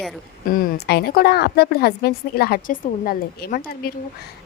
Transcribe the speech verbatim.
హ్మ్. అయినా కూడా అప్పుడప్పుడు హస్బెండ్స్‌ని ఇలా హర్ట్ చేస్తూ ఉండాలి. ఏమంటారు మీరు?